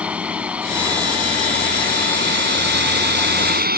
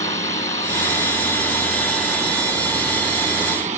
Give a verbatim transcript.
(no speech)